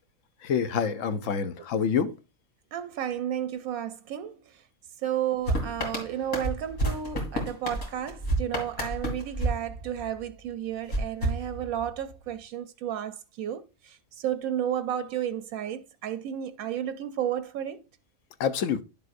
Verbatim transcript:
Hey, hi, I'm fine. How are you? I'm fine, thank you for asking. So, uh, you know, welcome to uh, the podcast. You know, I'm really glad to have with you here, and I have a lot of questions to ask you. So, to know about your insights, I think, are you looking forward for it? Absolute.